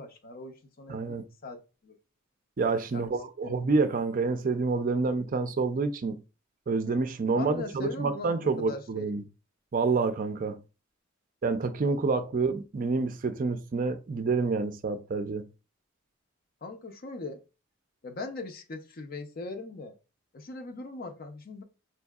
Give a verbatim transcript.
başlar. O işin sonu Aynen. bir saat olur. Ya şimdi ho- hobi ya kanka, en sevdiğim hobilerimden bir tanesi olduğu için özlemişim. Normalde Harbiden seviyor musun çalışmaktan lan bu çok kadar vakit şeyi? buluyorum. Vallahi kanka. Yani takayım kulaklığı, bineyim bisikletin üstüne giderim yani saatlerce. Kanka şöyle. Ya ben de bisiklet sürmeyi severim de. Ya şöyle bir durum var kanka. Şimdi